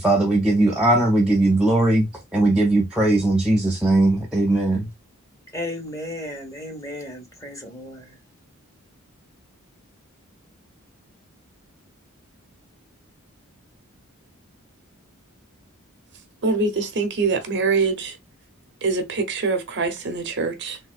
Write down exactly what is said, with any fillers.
Father, we give you honor, we give you glory, and we give you praise in Jesus' name. Amen. Amen. Amen. Praise the Lord. Lord, we just thank you that marriage is a picture of Christ in the church.